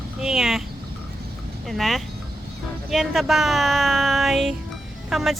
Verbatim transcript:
นี่ไงเห็นไหมเย็นสบายธรรม